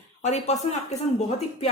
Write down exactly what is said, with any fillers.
और ये पर्सन आपके साथ बहुत ही प्यार